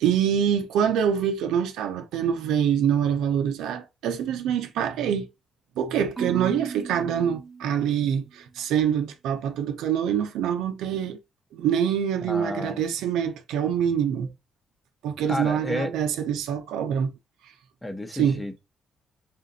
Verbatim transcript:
E quando eu vi que eu não estava tendo vez, não era valorizado, eu simplesmente parei. Por quê? Porque eu não ia ficar dando ali, sendo de pau para todo canoa e no final não ter nem ali um Ah, agradecimento, que é o mínimo. Porque eles não cara, é, agradecem, eles só cobram. é desse Sim. jeito.